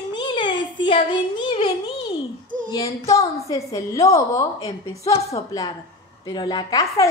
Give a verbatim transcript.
Vení, le decía, vení, vení. Y entonces el lobo empezó a soplar, pero la casa